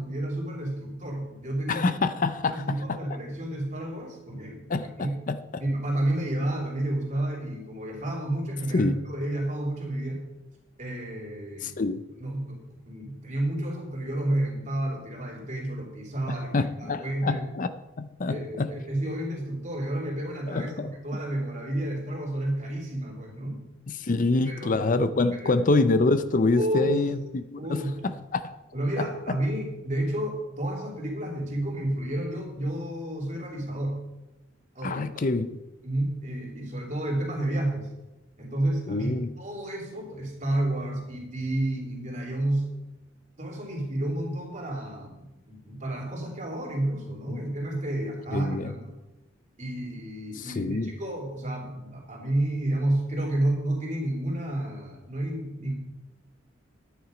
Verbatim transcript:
Y era súper destructor. Yo tenía casi toda la colección de Star Wars, porque también mi papá también me llevaba, también le gustaba, y como viajábamos mucho en general, Sí, yo he viajado mucho en mi vida, eh, sí. no, no- tenía muchos de esos, pero yo los reventaba, los tiraba del techo, los pisaba, les quitaba puentes. Eh, he sido bien destructor y ahora me pego en la cabeza porque toda la memorabilia de Star Wars ahora es carísima, pues, ¿no? Sí, claro. Pero, ¿Cuán- pero, ¿Cuánto dinero destruiste ahí uf, en figuras? uf. Pero mira, a mí, de hecho, todas esas películas de chico me influyeron. Yo, yo soy realizador Ah, qué audiovisual, bien. ujú, y, y sobre todo en temas de viajes. Entonces, a mí Uh, todo eso, Star Wars, E T, Indiana Jones, todo eso me inspiró un montón para, para las cosas que hago ahora incluso, ¿no? El tema este de qué viajar y bien. demás. Y, y desde Sí, chico, o sea, a, a mí, digamos, creo que no, no tiene ninguna, no hay ni-